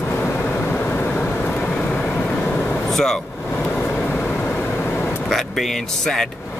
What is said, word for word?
So, that being said,